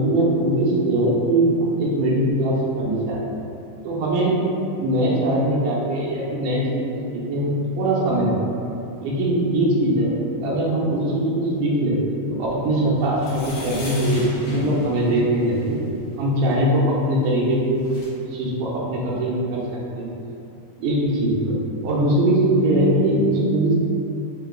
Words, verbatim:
मैं पूरी सजावट की हफ्ते की मीटिंग की तरफ से करना चाहते हैं। तो हमें नए शहर में जाके या फिर नई जगह पे सीखने में थोड़ा समय लगता है। लेकिन ये चीज़ है कि अगर हम उस चीज़ को सीख लेते हैं तो अपने साथ आगे करने के लिए मतलब हमें देर नहीं लगती। हम चाहें तो अपने तरीके से उस चीज़ को अपने कब्जे में कर सकते हैं। एक चीज़ है और दूसरी चीज़ ये है कि स्किल्स